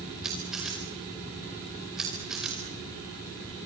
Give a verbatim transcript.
(no speech)